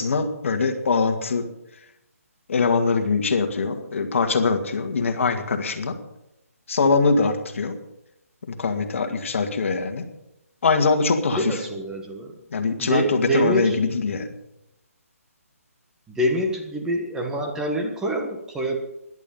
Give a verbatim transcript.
böyle bağlantı elemanları gibi bir şey atıyor, e, parçalar atıyor. Yine aynı karışımdan. Sağlamlığı da arttırıyor. Mukavemeti yükseltiyor yani. Aynı zamanda çok da hafif. Acaba? Yani çimento beton örneği gibi değil yani. Demir gibi envanterleri koy, koy,